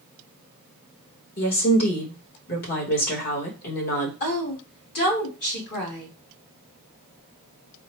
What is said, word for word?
Yes, indeed, replied Mister Howitt in an odd... Oh, don't, she cried.